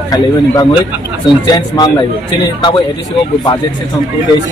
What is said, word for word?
开雷文尼班会，ซึ่งเจนส์มังเลยที่นี่ตั้งไว้ที่ชื่อว่าบุญบาเจ็ตเซนต์ทูเดย์